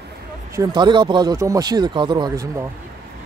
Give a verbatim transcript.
지금 다리가 아파가지고 조금만 쉬다 가도록 하겠습니다.